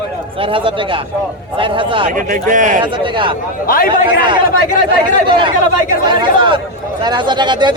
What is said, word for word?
চার হাজার টাকা চার হাজার চার হাজার টাকা ভাই ভাই গেল বাইকের বাইকের বাইকের চার হাজার টাকা দিয়ে